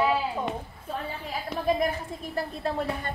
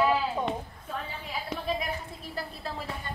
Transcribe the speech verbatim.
So, ang laki. At maganda kasi kitang-kita mo lahat